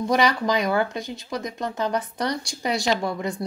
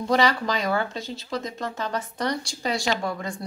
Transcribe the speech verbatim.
um buraco maior para a gente poder plantar bastante pés de abóboras